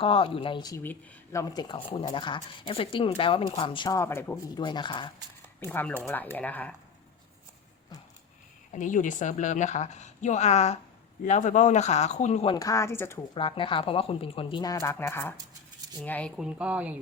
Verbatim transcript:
ก็อยู่ในชีวิตโรแมนติกของคุณนะคะ affecting มันแปลว่าเป็นความชอบอะไรพวกนี้ด้วยนะคะเป็นความหลงไหลนะคะอันนี้ you deserve love นะคะ you are lovable นะคะคุณควรค่าที่จะถูกรักนะคะเพราะว่าคุณเป็นคนที่น่ารักนะคะยังไงคุณก็ยังอยู่